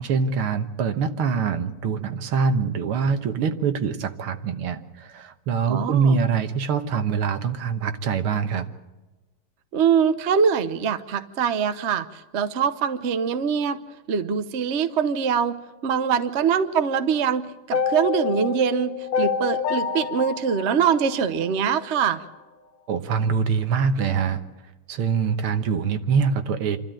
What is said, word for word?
เช่นการเปิดหน้าต่างดูหนังสั้นหรือว่าหยุดเล่นมือถือสักพักอย่างเงี้ยแล้วอ๋อคุณมีอะไรที่ชอบทำเวลาต้องการพักใจบ้างครับอืมถ้าเหนื่อยหรืออยากพักใจอะค่ะเราชอบฟังเพลงเงียบๆหรือดูซีรีส์คนเดียวบางวันก็นั่งตรงระเบียงกับเครื่องดื่มเย็นๆหรือเปิดหรือปิดมือถือแล้วนอนเฉยๆอย่างเงี้ยค่ะโอ้ฟังดูดีมากเลยครับซึ่งการอยู่เงียบๆกับตัวเอง